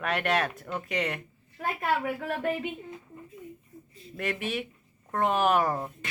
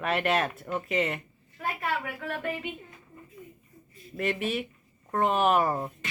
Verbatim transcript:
like that okay like a regular baby baby crawl